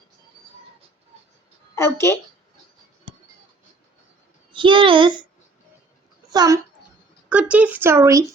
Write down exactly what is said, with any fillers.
Okay, here is some kutti stories